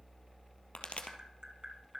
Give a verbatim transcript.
(no speech)